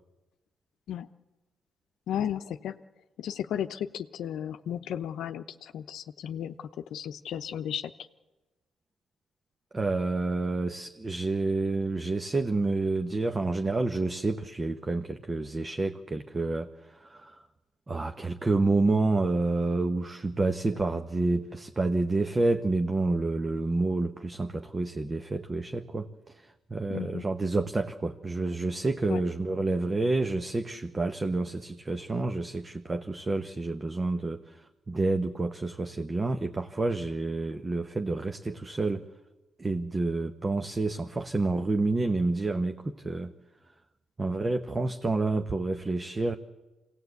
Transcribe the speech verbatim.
Ouais. Ouais, non, c'est clair. Et toi, c'est quoi les trucs qui te remontent le moral ou qui te font te sentir mieux quand tu es dans une situation d'échec? Heu, c j'ai j'essaie de me dire enfin, en général, je sais parce qu'il y a eu quand même quelques échecs ou quelques, heu, ah, quelques moments, heu, où je suis passé par des c'est pas des défaites, mais bon, le le mot le plus simple à trouver, c'est défaite ou échec, quoi. Mmh. Heu, genre des obstacles, quoi. Je je sais Ouais. que je me relèverai, je sais que je suis pas le seul dans cette situation, je sais que je suis pas tout seul si j'ai besoin de d'aide ou quoi que ce soit, c'est bien et parfois j'ai le fait de rester tout seul et de penser sans forcément ruminer, mais me dire: «Mais écoute, heu, en vrai, prends ce temps-là pour réfléchir